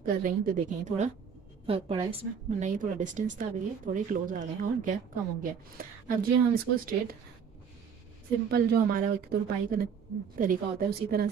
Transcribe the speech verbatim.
कर रही हूँ तो देखें थोड़ा फ़र्क पड़ा है इसमें, वरना ये थोड़ा डिस्टेंस था, अभी ये थोड़े क्लोज आ गए हैं और गैप कम हो गया। अब जो हम इसको स्ट्रेट सिंपल जो हमारा एक तुरपाई का तरीका होता है उसी तरह